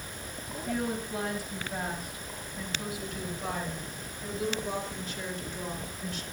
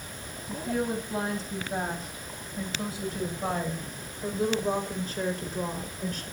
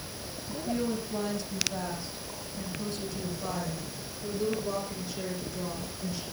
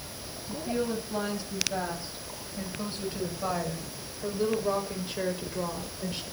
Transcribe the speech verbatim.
The field with blinds grew fast, and closer to the fire, her little rocking chair to draw, and she